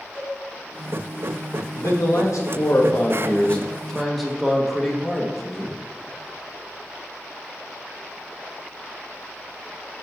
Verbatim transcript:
In the last four or five years, times have gone pretty hard for you.